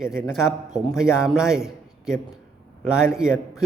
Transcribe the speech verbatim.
เห็นนะครับผมพยายามไล่เก็บรายละเอียด